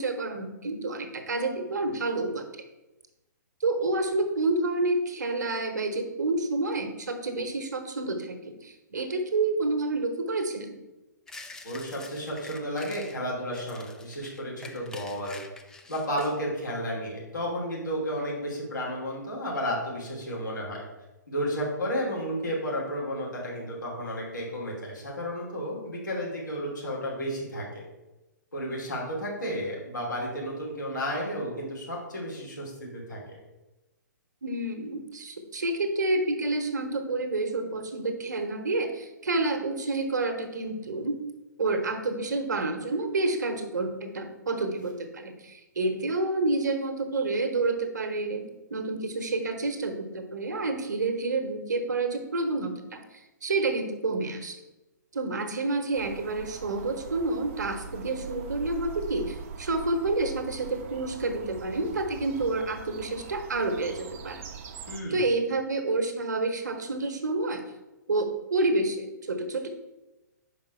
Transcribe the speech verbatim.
করা কিন্তু অনেকটা কাজে দিবে আর ভালোও বটে। তো ও আসলে কোন ধরনের খেলায় বা এই যে কোন সময় সবচেয়ে বেশি স্বচ্ছন্দ থাকে, এটা কি কোনোভাবে লক্ষ্য করেছিলেন? ওর সবচেয়ে স্বচ্ছন্দ লাগে খেলাধুলার সময়। বিশেষ করে ছোট বল বা পালকের খেলনা নিয়ে। তখন কিন্তু ওকে অনেক বেশি প্রাণবন্ত আবার আত্মবিশ্বাসীও মনে হয়। দৌড়ঝাঁপ করে এবং লুকিয়ে পড়ার প্রবণতাটা কিন্তু তখন অনেকটাই কমে যায়। সাধারণত বিকালের দিকে ওর উৎসাহটা বেশি থাকে। পরিবেশ শান্ত থাকতে বা বাড়িতে নতুন কেউ না এলেও কিন্তু সবচেয়ে বেশি স্বস্তিতে থাকে। হুম, সে- সেক্ষেত্রে বিকেলে শান্ত পরিবেশ ওর পছন্দের খেলনা দিয়ে খেলায় উৎসাহী করাটা কিন্তু ওর আত্মবিশ্বাস বাড়ানোর জন্য বেশ কার্যকর একটা পদ্ধতি হতে পারে। এতেও নিজের মতো করে দৌড়াতে পারে, নতুন কিছু শেখার চেষ্টা করতে পারে, আর ধীরে ধীরে লুকিয়ে পড়ার যে প্রবণতাটা সেটা কিন্তু কমে আসে। তো মাঝে মাঝে একেবারে সহজ কোনো টাস্ক দিয়ে শুরু করলে হবে কি, সফল হলে সাথে সাথে পুরস্কার দিতে পারেন, তাতে কিন্তু ওর আত্মবিশ্বাসটা আরো বেড়ে যেতে পারে। হুম। তো এইভাবে ওর স্বাভাবিক স্বাচ্ছন্দ্যের সময় ও পরিবেশে ছোট ছোট